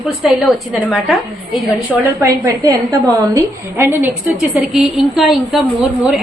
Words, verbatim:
Full స్టైల్లో వచ్చింది అనమాట. ఇదిగోండి షోల్డర్ పైన పెడితే ఎంత బాగుంది. అండ్ నెక్స్ట్ వచ్చేసరికి ఇంకా ఇంకా మోర్ మోర్